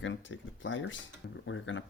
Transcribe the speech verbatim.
I'm gonna take the pliers. We're gonna